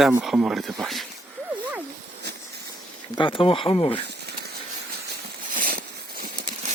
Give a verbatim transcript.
Де мухомори, ти бачиш? Да, то мухомори.